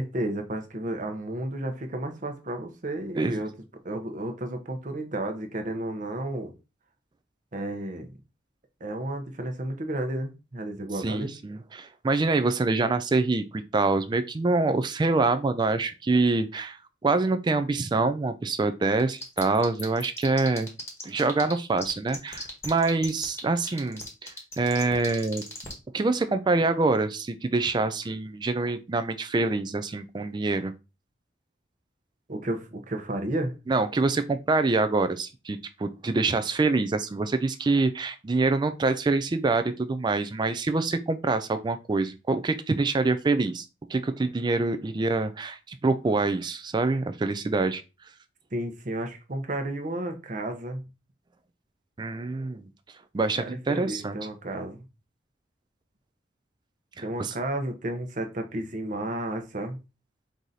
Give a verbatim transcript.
certeza, parece que o mundo já fica mais fácil para você e Isso. outras, outras oportunidades, e querendo ou não, é, é uma diferença muito grande, né? A Sim, desigualdade. sim. Imagina aí você já nascer rico e tal, meio que não, sei lá, mano, eu acho que quase não tem ambição uma pessoa dessa e tal, eu acho que é jogar no fácil, né? Mas, assim, é, o que você compraria agora se te deixasse genuinamente feliz, assim, com o dinheiro? O que eu, o que eu faria? Não, o que você compraria agora, se te, tipo, te deixasse feliz, assim, você disse que dinheiro não traz felicidade e tudo mais, mas se você comprasse alguma coisa, qual- o que que te deixaria feliz? O que que o teu dinheiro iria te propor a isso, sabe? A felicidade. Sim, sim, eu acho que compraria uma casa. Hum, bastante Ficaria feliz de ter interessante. uma casa. Ter uma Você- casa, ter um setupzinho massa.